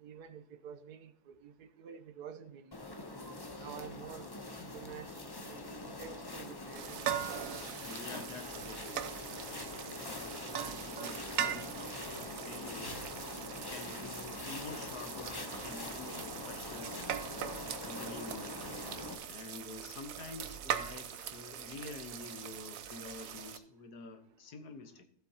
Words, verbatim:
even if it was meaningful, if it, even if it wasn't meaningful. Now I'm more romantic and intentionally Yeah, that's true. Can emotional questions meaningful. And uh, sometimes, like uh, rearranging uh, priorities with a single mistake.